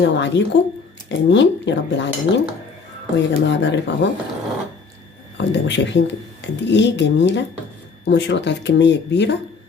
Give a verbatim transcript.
عليكم، امين يا رب العالمين. ويا جماعه بغرف اهو، اهو ده شايفين قد ايه جميله، ومشروع بتاعت كميه كبيره.